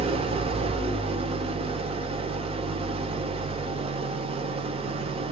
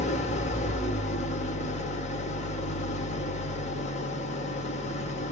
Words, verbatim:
(no speech)